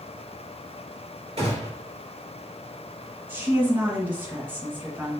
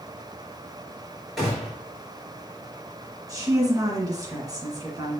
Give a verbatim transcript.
She is not in distress, Mister Thun.